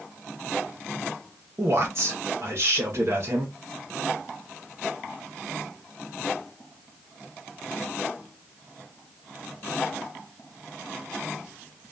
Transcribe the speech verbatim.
"What?" I shouted at him.